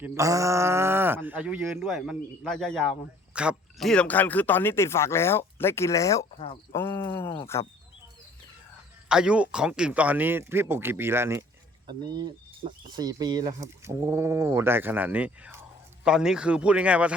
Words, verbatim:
กินด้วยมันอายุยืนด้วยมันระยะยาวครับที่สำคัญคือตอนนี้ติดฝักแล้วได้กินแล้วครับอ๋อครับอายุของกิ่งตอนนี้พี่ปลูกกี่ปีแล้วนี้อันนี้สี่ปีแล้วครับโอ้ได้ขนาดนี้ตอนนี้คือพูดง่ายๆว่า